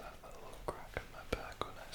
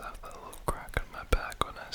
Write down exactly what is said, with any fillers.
That little crack in my back when I